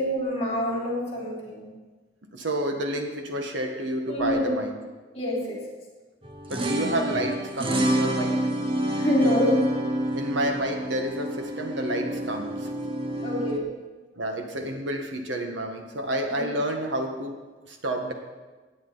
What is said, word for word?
Mount or something. So the link which was shared to you to buy the bike. Yes, yes, yes. But do you have lights coming in your bike? No. In my bike, there is a system. The lights comes. Okay. Yeah, it's an inbuilt feature in my bike. So I I learned how to stop the